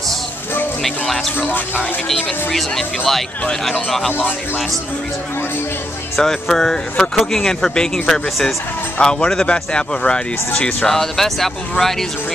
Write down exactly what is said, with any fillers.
to make them last for a long time. You can even freeze them if you like, but I don't know how long they last in the freezer for. So for, for cooking and for baking purposes, uh, what are the best apple varieties to choose from? Uh, the best apple varieties are